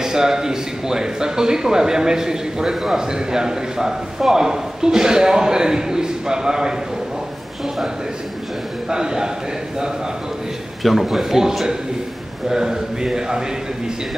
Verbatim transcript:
in sicurezza, così come abbiamo messo in sicurezza una serie di altri fatti. Poi tutte le opere di cui si parlava intorno sono state semplicemente tagliate dal fatto che piano forse vi, eh, vi, avete, vi siete